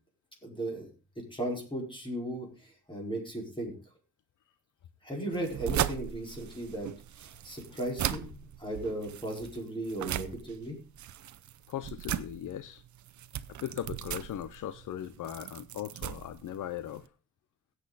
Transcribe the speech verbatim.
The it transports you and makes you think. Have you read anything recently that surprised you, either positively or negatively? Positively, yes. I picked up a collection of short stories by an author I'd never heard of.